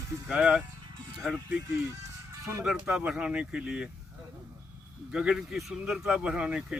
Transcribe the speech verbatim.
गाया धरती की सुंदरता बढ़ाने के लिए, गगन की सुंदरता बढ़ाने के